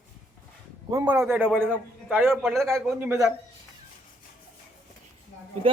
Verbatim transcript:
कोण बनवतंय डबल? चाळीवर पडलं तर काय, कोण जिम्मेदार?